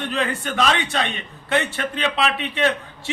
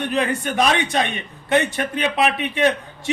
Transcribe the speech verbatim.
जो है हिस्सेदारी चाहिए। कई क्षेत्रीय पार्टी के